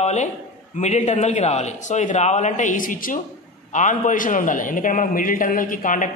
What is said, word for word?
రావాలి, మిడిల్ టెర్మినల్కి రావాలి. సో ఇది రావాలంటే ఈ స్విచ్ ఆన్ పొజిషన్లో ఉండాలి, ఎందుకంటే మనకు మిడిల్ టెర్మినల్కి కాంటాక్ట్